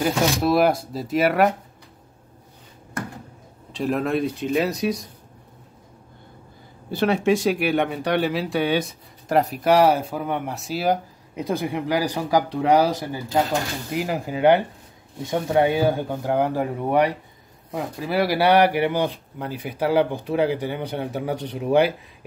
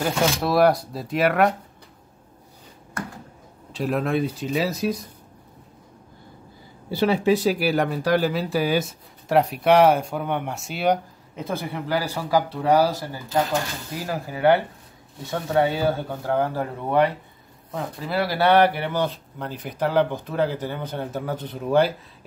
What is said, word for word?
Tres tortugas de tierra, Chelonoidis chilensis. Es una especie que lamentablemente es traficada de forma masiva. Estos ejemplares son capturados en el Chaco argentino en general y son traídos de contrabando al Uruguay. Bueno, primero que nada queremos manifestar la postura que tenemos en Alternatus Uruguay.